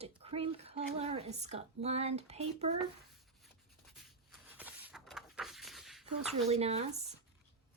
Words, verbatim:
cream color. It's got lined paper. Feels really nice.